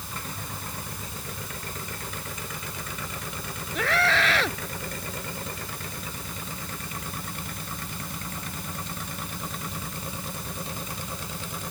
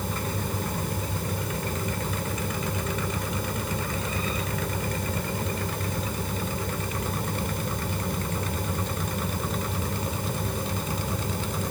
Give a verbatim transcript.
(no speech)